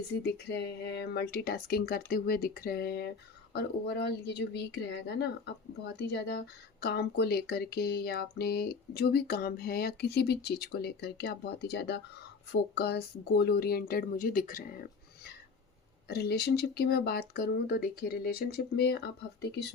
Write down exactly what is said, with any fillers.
Busy दिख रहे हैं, मल्टीटास्किंग करते हुए दिख रहे हैं और ओवरऑल ये जो वीक रहेगा ना, आप बहुत ही ज़्यादा काम को लेकर के या अपने जो भी काम है या किसी भी चीज़ को लेकर के आप बहुत ही ज़्यादा फोकस, गोल ओरिएंटेड मुझे दिख रहे हैं। रिलेशनशिप की मैं बात करूं तो देखिए, रिलेशनशिप में आप हफ्ते की